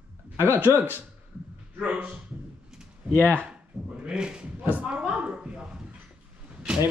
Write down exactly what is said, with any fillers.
I got drugs. Drugs? Yeah. What do you mean? What's marijuana up here?